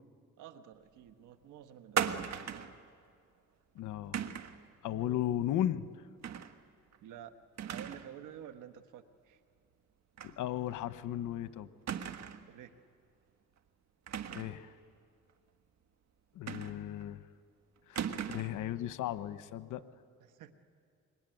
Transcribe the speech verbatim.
اخضر اكيد، مو ظن منه. لا اوله نون. لا اقول لك اوله ايه ولا انت تفكر؟ اول حرف منه ايه؟ طب ر. ايه ر. ايوه دي صعبه دي تصدق.